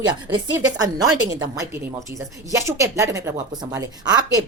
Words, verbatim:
Receive this anointing in the mighty name of Jesus. यीशु के blood में प्रभु आपको संभाले, आपके